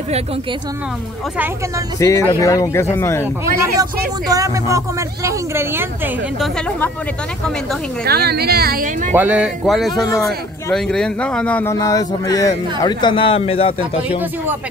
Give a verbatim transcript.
Frijol con queso no, amor. O sea, es que no necesito. Sí, el frijol con queso no es. En cambio, con un dólar me puedo comer tres ingredientes. Entonces los más pobretones comen dos ingredientes. No, mira, ahí hay más. ¿Cuáles, ¿cuáles son los, los ingredientes? No, no, no, nada de eso. Me, ahorita nada me da tentación.